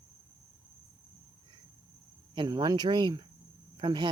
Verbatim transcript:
in one dream from him.